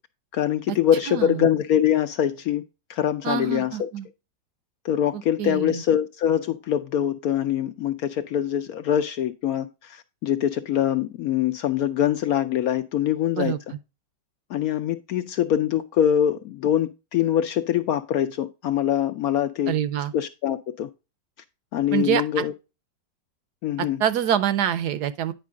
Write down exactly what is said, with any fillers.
कारण की ती वर्षभर अच्छा. गंजलेली असायची, खराब हां, झालेली हां, हां, हां. असायची. तर रॉकेल ओके. त्यावेळेस सहज सहज उपलब्ध होतं आणि मग त्याच्यातलं जे रश आहे किंवा जे त्याच्यातलं अं, समजा गंज लागलेला आहे, तो निघून जायचा. बरोबर. आणि आम्ही तीच बंदूक अ, दोन तीन वर्ष तरी वापरायचो. आम्हाला मला ते अरे वाह! स्पष्ट आठवतं. आणि म्हणजे मग आ अ हं, हं. आत्ता जो जमाना आहे त्याच्या